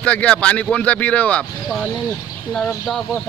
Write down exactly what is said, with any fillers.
क्या पानी कौन सा पी रहे हो आप? पानी नर्मदा को